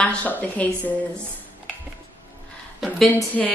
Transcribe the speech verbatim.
Mash up the cases. Vintage.